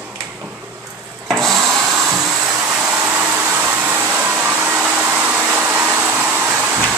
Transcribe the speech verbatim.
(no speech)